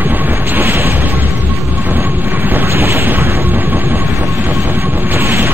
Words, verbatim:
(no speech)